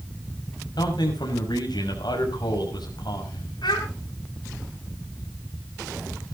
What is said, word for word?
Something from the region of utter cold was upon him.